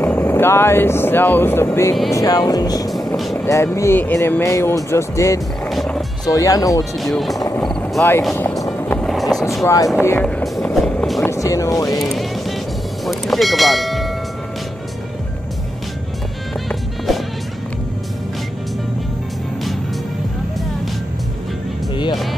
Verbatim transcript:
Guys, that was the big challenge that me and Emmanuel just did. So y'all know what to do. Like and subscribe here on this channel, and what you think about it. Yeah.